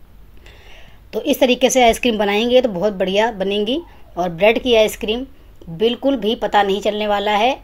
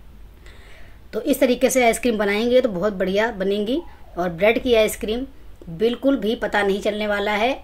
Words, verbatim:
तो इस तरीके से आइसक्रीम बनाएंगे तो बहुत बढ़िया बनेंगी और ब्रेड की आइसक्रीम बिल्कुल भी पता नहीं चलने वाला है।